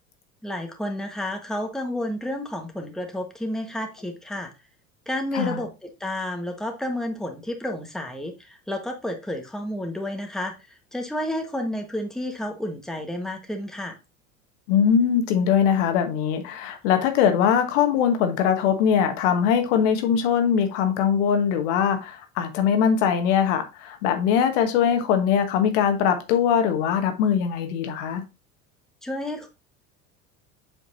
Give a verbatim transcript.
หลายคนนะคะเขากังวลเรื่องของผลกระทบที่ไม่คาดคิดค่ะการมีระบบค่ะติดตามแล้วก็ประเมินผลที่โปร่งใสแล้วก็เปิดเผยข้อมูลด้วยนะคะจะช่วยให้คนในพื้นที่เขาอุ่นใจได้มากขึ้นค่ะ อืมจริงด้วยนะคะแบบนี้แล้วถ้าเกิดว่าข้อมูลผลกระทบเนี่ยทำให้คนในชุมชนมีความกังวลหรือว่าอาจจะไม่มั่นใจเนี่ยค่ะแบบเนี้ยจะช่วยให้คนเนี่ยเขามีการปรับตัวหรือว่ารับมือยังไงดีเหรอคะช่วยให้